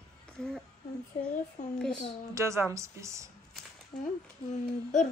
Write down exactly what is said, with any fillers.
Biz dözəm biz. Hı?